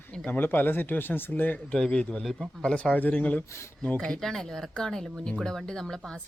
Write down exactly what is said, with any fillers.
നമ്മൾ പല സിറ്റുവേഷൻസിൽ ഡ്രൈവ് ചെയ്തു അല്ലേ, ഇപ്പം പല സാഹചര്യങ്ങളും നോക്കിയിട്ടാണല്ലോ ഇറക്കാണല്ലോ മുന്നിൽ കൂടെ വണ്ടി നമ്മളെ പാസ്